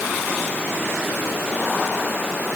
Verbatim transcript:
(no speech)